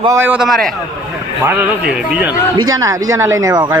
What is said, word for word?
ભાવ આવ્યો તમારે? મારે નથી, બીજાના બીજાના બીજાના લઈને આવ્યા.